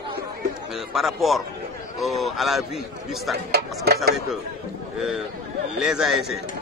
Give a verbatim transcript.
euh, par rapport euh, à la vie du stade, parce que vous savez que euh, les A S C